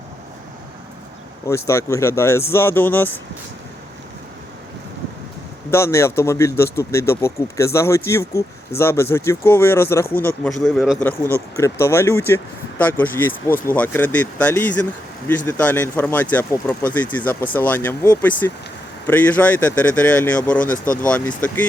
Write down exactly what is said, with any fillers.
Ось так виглядає ззаду у нас. Даний автомобіль доступний до покупки за готівку, за безготівковий розрахунок, можливий розрахунок у криптовалюті. Також є послуга кредит та лізинг. Більш детальна інформація по пропозиції за посиланням в описі. Приїжджайте, територіальної оборони сто два, місто Київ.